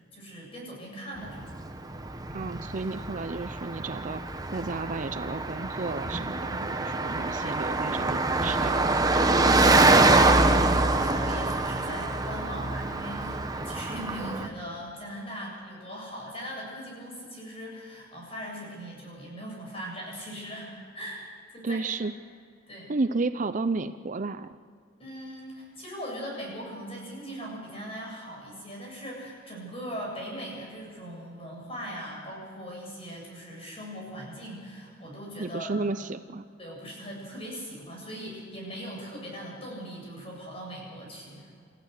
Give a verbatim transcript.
就是边走边看的那种。嗯，所以你后来就是说你找到在加拿大也找到工作了什么的，就是说你先留在这边是吗？我也就还在观望吧，因为我其实也没有觉得加拿大有多好。加拿大的科技公司其实，呃，发展水平也就也没有什么发展，其实就对，在是，那对。你可以跑到美国来。嗯，其实我觉得美国可能在经济上会比加拿大要好一些，但是整个北美的这种文化呀，包括一些就是生活环境，我都觉得，你不是那么喜欢。对，我不是特特别喜欢，所以也没有特别大的动力，就是说跑到美国去。